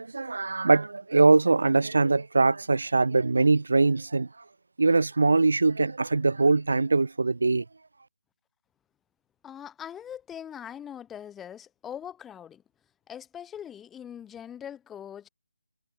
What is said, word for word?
But I also understand that tracks are shared by many trains, and even a small issue can affect the whole timetable for the day. Uh, another thing I noticed is overcrowding, especially in general coach.